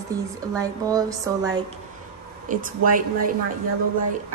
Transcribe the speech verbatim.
these light bulbs, so like it's white light, not yellow light.